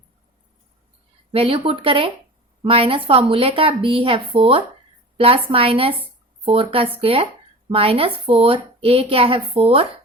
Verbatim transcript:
value put करें, minus फॉर्मूले का बी है फोर प्लस माइनस फोर का स्क्वायर माइनस फोर, ए क्या है फोर